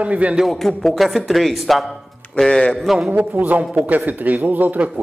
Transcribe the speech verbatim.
Me vendeu aqui o Poco F três, tá? É, não, não vou usar um Poco F três, vou usar outra coisa.